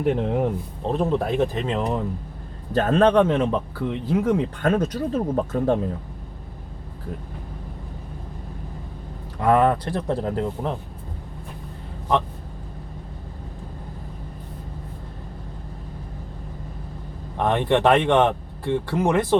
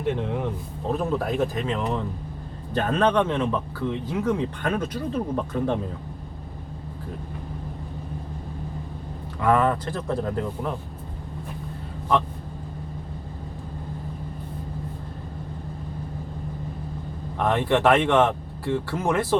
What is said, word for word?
데는 어느 정도 나이가 되면 이제 안 나가면은 막 그 임금이 반으로 줄어들고 막 그런다며요. 그 아 최저까지는 안 되겠구나. 아 아 그러니까 나이가 그 근무를 했어